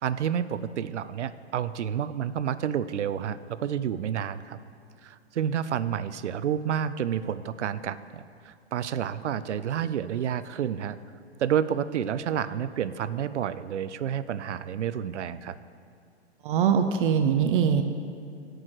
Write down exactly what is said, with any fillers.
อันที่ไม่ปกติเหล่าเนี้ยเอาจริงๆมมันก็มักจะหลุดเร็วครับแล้วก็จะอยู่ไม่นานครับซึ่งถ้าฟันใหม่เสียรูปมากจนมีผลต่อการกัดเนี่ยปลาฉลามก็อาจจะล่าเหยื่อได้ยากขึ้นครับแต่โดยปกติแล้วฉลามเนี่ยเปลี่ยนฟันได้บ่อยเลยช่วยให้ปัญหานี้ไม่รุนแรงครับอ๋อโอเคอย่างนี้นี่เอง